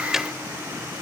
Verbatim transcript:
(no speech)